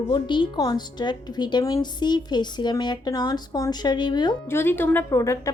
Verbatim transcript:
Deconstruct vitamin C face সিরামের একটা নন sponsor review. যদি তোমরা প্রোডাক্টটা